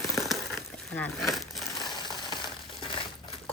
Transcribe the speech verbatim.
Tignan natin.